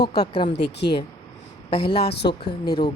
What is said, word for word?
का क्रम देखिए। पहला सुख निरोगी